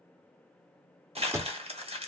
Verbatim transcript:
(no speech)